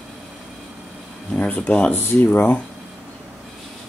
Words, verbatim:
There's about zero.